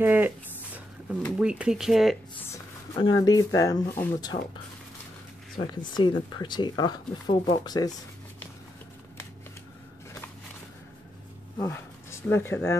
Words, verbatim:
kits and weekly kits. I'm going to leave them on the top so I can see the pretty, oh, the full boxes. Oh, just look at them.